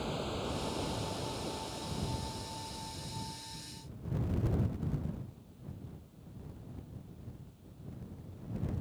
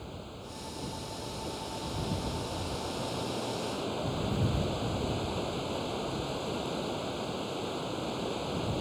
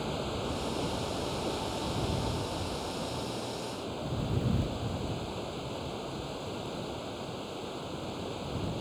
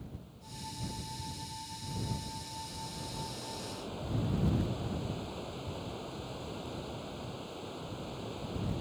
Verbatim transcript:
(no speech)